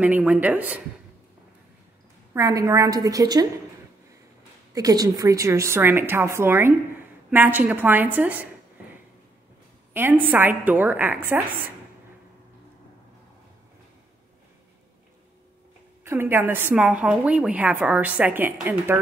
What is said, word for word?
Many windows. Rounding around to the kitchen. The kitchen features ceramic tile flooring, matching appliances, and side door access. Coming down this small hallway, we have our second and third